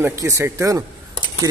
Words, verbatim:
aqui acertando.